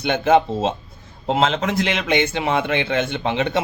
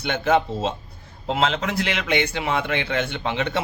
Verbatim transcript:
ിലൊക്കെ പോവുക. അപ്പോൾ മലപ്പുറം ജില്ലയിലെ പ്ലേയേഴ്സിന് മാത്രം ഈ ട്രയൽസിൽ പങ്കെടുക്കാൻ